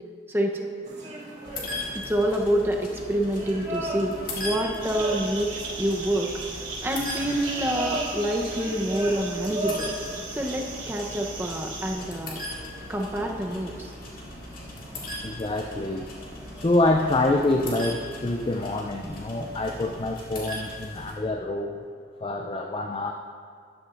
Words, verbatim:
So it's it's all about the experimenting to see what uh, makes you work and feel uh, life feel more uh, manageable. So let's catch up uh, and uh, compare the notes. Exactly. So I tried it like Tuesday morning. You know, I put my phone in another room for uh, one hour.